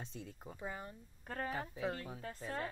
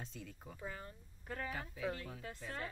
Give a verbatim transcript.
acídico. Brown. Café con ferro.